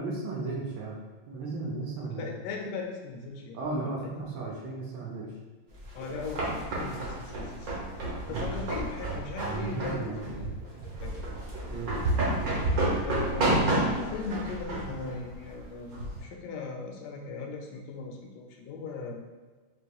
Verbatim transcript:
لسه ما نزلش يعني. لسه لسه ما نزلش. تقريبا لسه ما نزلش يعني. اه اللي هو ألفين وخمسة وعشرين لسه ما نزلش. اه لا هو مش عارف ايه. مش فاكر اسالك اقول لك سمعتهم ولا ما سمعتهمش اللي هو